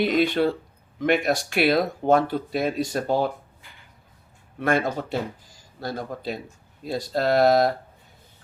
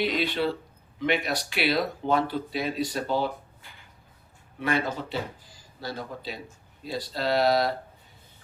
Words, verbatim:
If you make a scale one to ten, is about nine over ten. nine over ten. Yes. Uh,